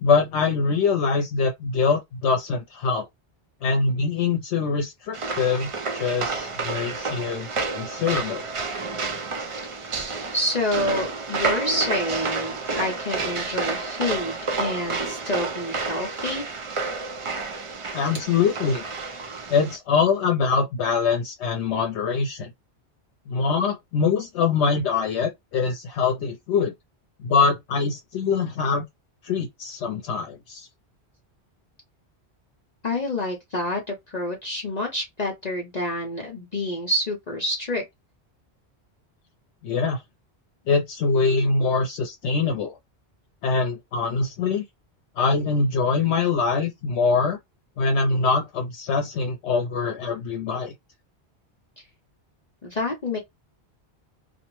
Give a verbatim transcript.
But I realized that guilt doesn't help, and being too restrictive just makes you miserable. So you're saying I can enjoy food and still be healthy? Absolutely. It's all about balance and moderation. Mo- Most of my diet is healthy food, but I still have treats sometimes. I like that approach much better than being super strict. Yeah, it's way more sustainable. And honestly, I enjoy my life more when I'm not obsessing over every bite. That